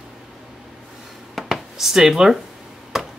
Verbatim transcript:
Stapler.